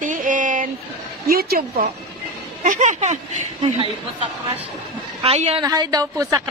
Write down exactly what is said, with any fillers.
And YouTube po. Hi po sa crush. Ayun, hi daw po sa crush.